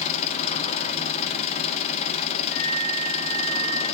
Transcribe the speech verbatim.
(no speech)